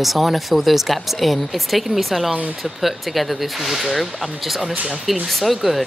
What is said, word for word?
So I want to fill those gaps in. It's taken me so long to put together this wardrobe. I'm just honestly, I'm feeling so good.